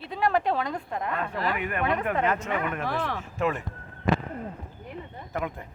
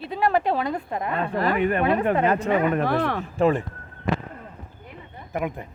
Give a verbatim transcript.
ಇದನ್ನ ಮತ್ತೆ ಒಣಗಿಸ್ತಾರಾ? ಒಣಗಿಸ್ತಾರಾ? ನ್ಯಾಚುರಲ್ ಒಣಗಿಸ್ತಾರೆ. ತಗೊಳ್ಳಿ. ಏನದು? ತಗೊಳ್ತೆ.